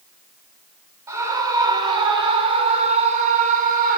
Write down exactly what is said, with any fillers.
(no speech)